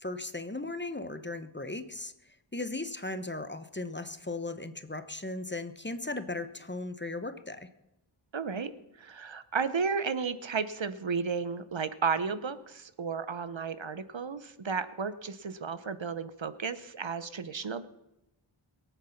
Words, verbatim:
first thing in the morning or during breaks, because these times are often less full of interruptions and can set a better tone for your workday. All right. Are there any types of reading, like audiobooks or online articles, that work just as well for building focus as traditional?